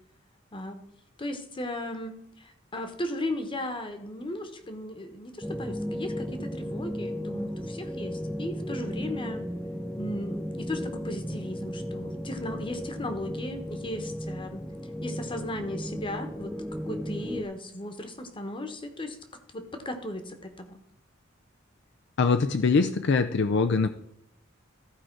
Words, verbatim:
А, то есть, эм, а, в то же время я немножечко, не не то что боюсь, есть какие-то тревоги, думаю, это у всех есть. И в то же время, м, и тоже такой позитивизм, что техно есть технологии, есть, э, есть осознание себя, вот какой ты с возрастом становишься, то есть как-то вот подготовиться к этому. А вот у тебя есть такая тревога, нап